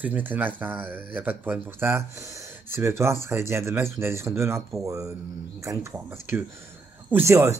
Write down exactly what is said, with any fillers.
que je mettrai le max, il hein, n'y a pas de problème pour ça. C'est obligatoire, ce sera les D N A de max ou des escrocs de main pour euh, Granit trois. Parce que, ou c'est Rust,